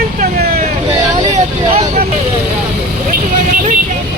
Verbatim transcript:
వెంటనే